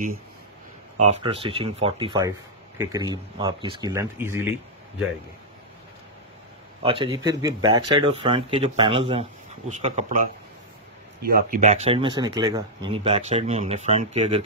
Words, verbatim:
After stitching पैंतालीस के करीब आपकी इसकी लेंथ इजीली जाएगी। अच्छा जी, फिर भी बैक साइड और फ्रंट के जो पैनल्स हैं उसका कपड़ा ये आपकी बैक साइड में से निकलेगा, यानी बैक साइड में हमने फ्रंट के अगर